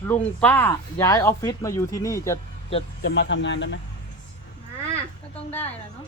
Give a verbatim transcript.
ลุงป้าย้ายออฟฟิศมาอยู่ที่นี่จะจะจะมาทำงานได้ไหมมาก็ต้องได้แหละเนาะ